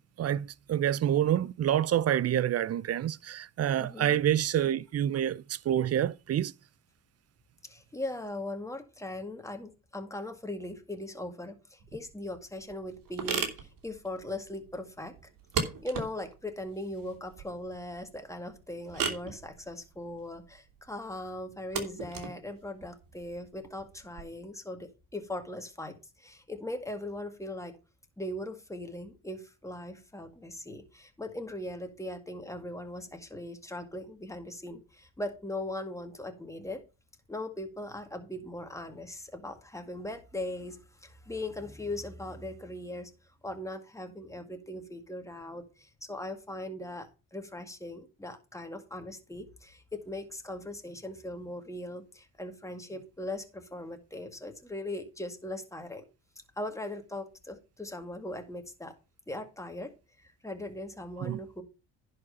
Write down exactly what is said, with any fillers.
I guess more on lots of idea regarding trends. Uh, I wish uh, you may explore here, please. Yeah, one more trend I'm I'm kind of relieved it is over is the obsession with being effortlessly perfect. You know, like pretending you woke up flawless, that kind of thing, like you are successful, calm, very zen, and productive without trying. So the effortless vibes. It made everyone feel like they were failing if life felt messy. But in reality, I think everyone was actually struggling behind the scene. But no one want to admit it. Now people are a bit more honest about having bad days, being confused about their careers, or not having everything figured out. So I find that refreshing, that kind of honesty. It makes conversation feel more real and friendship less performative. So it's really just less tiring. I would rather talk to, to someone who admits that they are tired rather than someone who